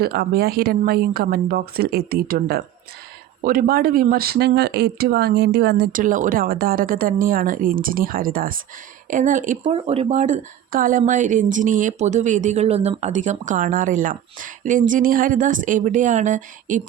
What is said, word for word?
അഭയ ഹിരൺമയും comment ബോക്സിൽ എത്തിയിട്ടുണ്ട്. ഒരുപാട് വിമർശനങ്ങൾ ഏറ്റുവാങ്ങേണ്ടി വന്നിട്ടുള്ള ഒരു അവതാരക തന്നെയാണ് രഞ്ജിനി ഹരിദാസ്. എന്നാൽ ഇപ്പോൾ ഒരുപാട് കാലമായി രഞ്ജിനിയെ പൊതുവേദികളിലൊന്നും അധികം കാണാറില്ല. രഞ്ജിനി ഹരിദാസ് എവിടെയാണ്?